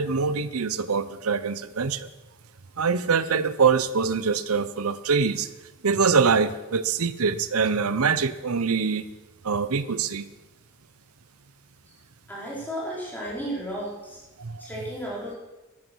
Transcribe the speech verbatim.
More details about the dragon's adventure. I felt like the forest wasn't just uh, full of trees, it was alive with secrets and uh, magic only uh, we could see. I saw a shiny rocks sticking out of